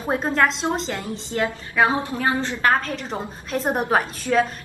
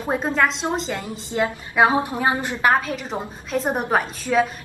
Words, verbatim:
会更加休闲一些。然后同样就是搭配这种黑色的短靴，